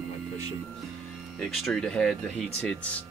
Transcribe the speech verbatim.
I push and extrude ahead, the heated